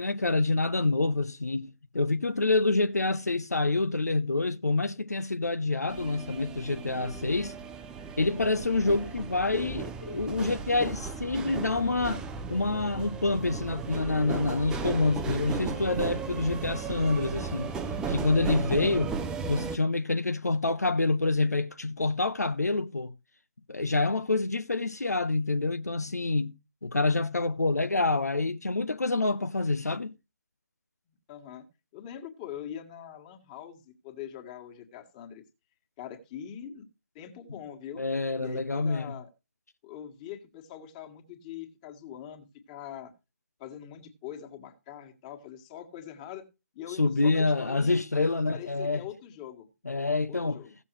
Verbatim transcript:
né, cara, de nada novo, assim. Eu vi que o trailer do G T A seis saiu, o trailer dois, por mais que tenha sido adiado o lançamento do G T A seis, ele parece ser um jogo que vai... O G T A ele sempre dá uma, uma, um pump assim, na, na, na, na, nos comandos. Eu não sei se tu é da época do G T A San Andreas, assim, que quando ele veio, você tinha uma mecânica de cortar o cabelo, por exemplo. Aí, tipo, cortar o cabelo, pô, já é uma coisa diferenciada, entendeu? Então, assim, o cara já ficava, pô, legal. Aí tinha muita coisa nova pra fazer, sabe? Aham. Uhum. Eu lembro, pô, eu ia na Lan House poder jogar o G T A San Andreas. Cara, que tempo bom, viu? Era aí, legal mesmo. Eu via que o pessoal gostava muito de ficar zoando, ficar fazendo um monte de coisa, roubar carro e tal, fazer só coisa errada. E eu subir as estrelas, né? Parecia é... que é outro jogo. É, então, jogo.